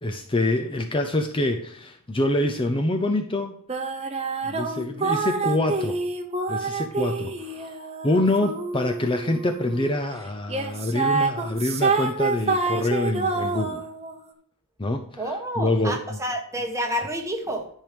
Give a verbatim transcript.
Este, el caso es que yo le hice uno muy bonito. Dice, hice cuatro. Les hice cuatro. Uno para que la gente aprendiera a abrir una, abrir una cuenta de correo en, en Google, ¿no? Oh, Luego, ah, o sea, desde agarró y dijo.